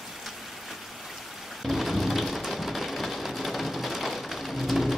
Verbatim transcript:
(no speech)